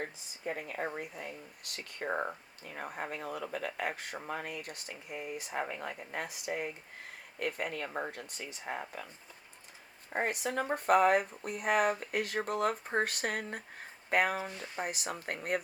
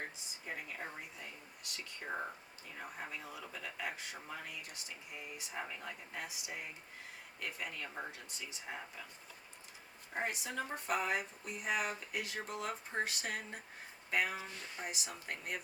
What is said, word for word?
getting everything secure, you know, having a little bit of extra money just in case, having like a nest egg if any emergencies happen. Alright, so number five, we have, is your beloved person bound by something? We have